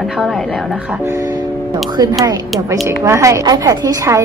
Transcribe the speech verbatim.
เท่าไหร่แล้วนะคะเดี๋ยวขึ้นให้เดี๋ยวไปเช็คมาให้ iPad ที่ใช้